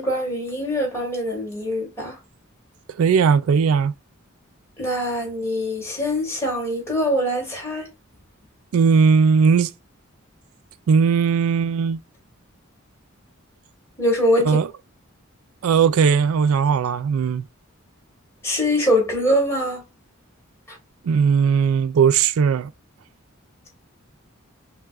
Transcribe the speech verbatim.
关于音乐方面的谜语吧。可以啊，可以啊。那你先想一个，我来猜。嗯，你，嗯，有什么问题吗？呃呃，OK，我想好了。嗯是一首歌吗？嗯，不是。